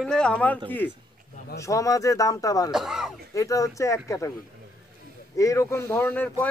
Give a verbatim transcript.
আমার কি সমাজে দামটা বাড়বে, এটা হচ্ছে এক ক্যাটাগরি। এইরকম ধরনের